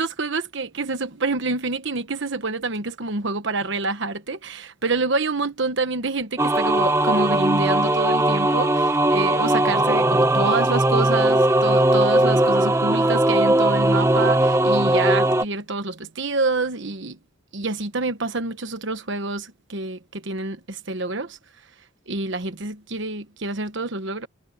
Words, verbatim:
los juegos que, que se, por ejemplo, Infinity Nick, que se supone también que es como un juego para relajarte, pero luego hay un montón también de gente que está como, como grindeando todo el tiempo, eh, o sacarse como todas las cosas, to- todas las cosas ocultas que hay en todo el mapa, y ya adquirir todos los vestidos, y, y así también pasan muchos otros juegos que, que tienen este logros, y la gente quiere, quiere hacer todos los logros.